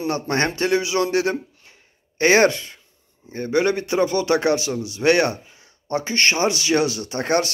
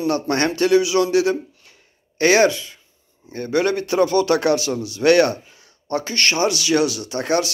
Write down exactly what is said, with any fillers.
anlatma hem televizyon dedim. Eğer böyle bir trafo takarsanız veya akü şarj cihazı takarsanız